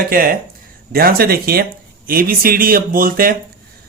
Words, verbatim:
क्या है, ध्यान से देखिए, एबीसीडी अब बोलते हैं,